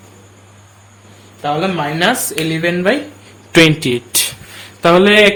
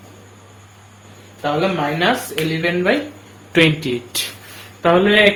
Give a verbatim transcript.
তাহলে minus eleven by twenty eight. তাহলে